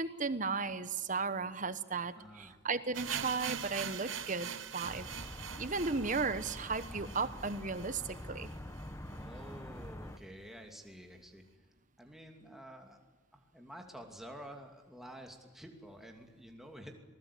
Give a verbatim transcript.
Can't deny Zara has that I didn't try but I look good vibe. Even the mirrors hype you up unrealistically. Oh, okay. I see. I see. I mean, uh, in my thought, Zara lies to people, and you know it.